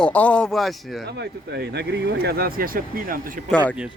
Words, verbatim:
O, o właśnie. Dawaj tutaj, nagrywaj, ja zaraz ja się odpinam, to się podepniesz.